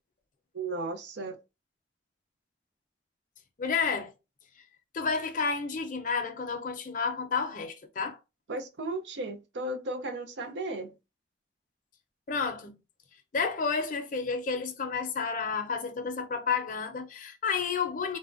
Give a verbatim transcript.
Nossa. Mulher, tu vai ficar indignada quando eu continuar a contar o resto, tá? Pois conte, tô, tô querendo saber. Pronto. Depois, minha filha, que eles começaram a fazer toda essa propaganda, aí o bonito